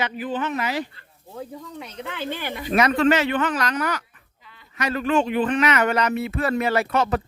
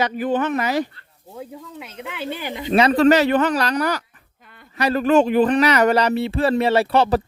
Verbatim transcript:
อยากอยู่ห้องไหนโอ้ยอยู่ห้องไหนก็ได้แม่นะงั้นคุณแม่อยู่ห้องหลังเนาะให้ลูกๆอยู่ข้างหน้าเวลามีเพื่อนมีอะไรเคาะประ